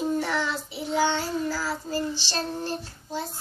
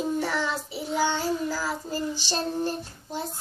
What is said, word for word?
الناس إله الناس من شر